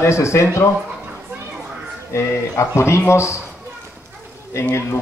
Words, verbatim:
En ese centro eh, acudimos en el lugar